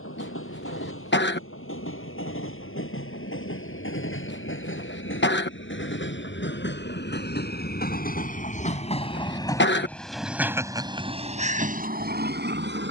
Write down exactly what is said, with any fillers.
(no speech)